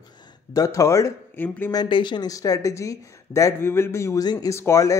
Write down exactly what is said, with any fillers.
The third implementation strategy that we will be using is called as